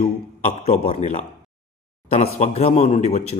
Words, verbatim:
October నెల. తన స్వగ్రామం నుండి వచ్చిన